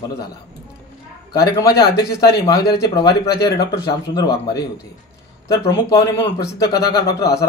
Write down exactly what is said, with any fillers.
झाला। कार्यक्रमाच्या अध्यक्षस्थानी महाविद्यालयाचे प्रभारी प्राचार्य डॉक्टर श्यामसुंदर वाघमारे होते, तर प्रमुख पाहुणे म्हणून प्रसिद्ध कथाकार डॉक्टर आसाराम